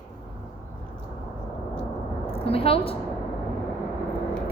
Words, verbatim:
Can we hold?